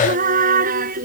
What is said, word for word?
(no speech)